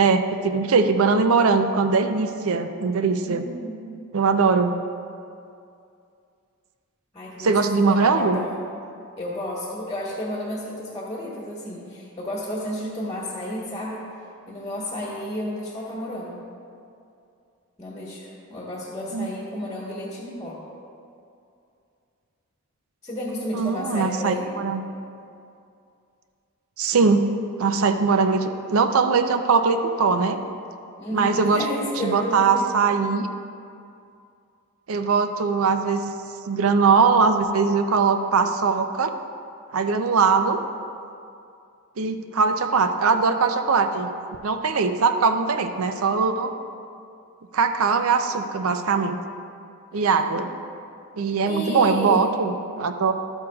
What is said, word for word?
É, tipo, shake, banana e morango, uma delícia, uma delícia. Eu adoro. Ai, Você gosta de inclusive, morango? agora eu gosto, eu acho que é uma das minhas frutas favoritas, assim. Eu gosto bastante de tomar açaí, sabe? E no meu açaí eu não deixo faltar morango. Não deixo. Eu gosto do açaí com morango e leite em pó. Você tem costume de tomar Hum, açaí açaí com também? morango. Sim, açaí com morango. Não tanto leite, eu não coloco leite em pó, né? Mas eu Uhum. gosto É isso que de eu ia botar perguntar. açaí. Eu boto, às vezes, granola, às vezes eu coloco paçoca, aí granulado e calda de chocolate. Eu adoro calda de chocolate. Não tem leite, sabe? Calda não tem leite, né? Só cacau e açúcar, basicamente. E água. E é muito bom, eu E boto, adoro.